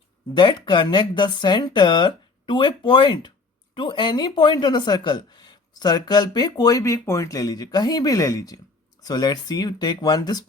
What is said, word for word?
that connect the center to a point, to any point on a circle. Circle पे कोई भी एक point ले लीजिए, कहीं भी ले लीजिए. So let's see, take one this